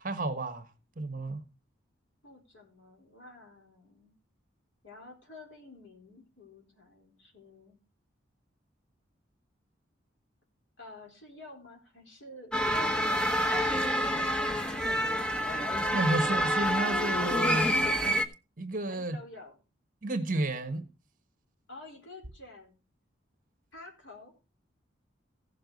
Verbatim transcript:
还好吧，不怎么了。不怎么辣，也要特定民族才吃。呃，是药吗？还是那不是，是它是一个还是都有？一个卷。哦，一个卷，taco。